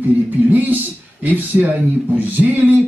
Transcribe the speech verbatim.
перепились, и все они бузили,